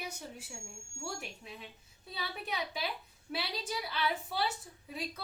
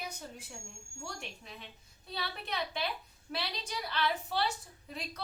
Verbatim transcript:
क्या सोल्यूशन है वो देखना है। तो यहाँ पे क्या आता है, मैनेजर आर फर्स्ट रिकॉर्ड